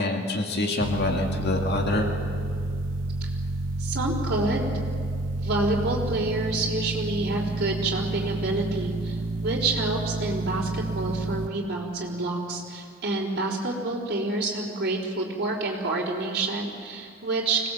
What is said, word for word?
and transition one into the other? Some could. Volleyball players usually have good jumping ability, which helps in basketball for rebounds and blocks. And basketball players have great footwork and coordination, which